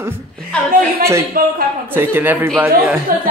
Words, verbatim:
I don't know, you might take, just vote clap on taking everythody.